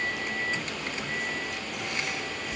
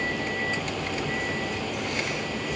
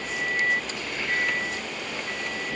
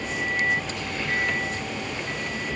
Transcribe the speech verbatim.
(no speech)